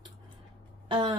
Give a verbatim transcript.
Um,